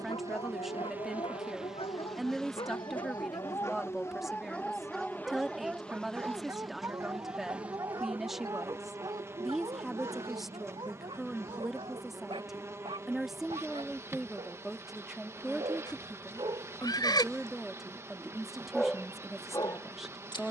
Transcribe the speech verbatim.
French Revolution had been procured, and Lily stuck to her reading with laudable perseverance, till at eight her mother insisted on her going to bed, queen as she was. These habits of restraint recur in political society, and are singularly favorable both to the tranquility of the people and to the durability of the institutions it has established.